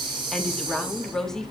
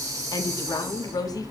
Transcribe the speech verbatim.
and his round, rosy